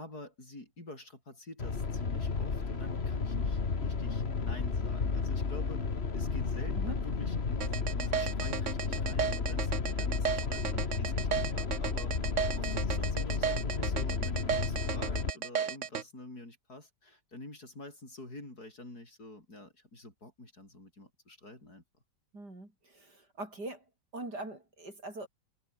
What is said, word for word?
aber sie überstrapaziert das ziemlich oft und dann kann ich nicht richtig nein sagen. Also, ich glaube, es geht selten dann wirklich in diese in diese Streitgespräche rein, wenn's wenn's nicht irgendwas, ne, mir nicht passt, dann nehme ich das meistens so hin, weil ich dann nicht so ja, ich habe nicht so Bock, mich dann so mit jemandem zu streiten einfach. Mhm. Okay, und, ähm, ist also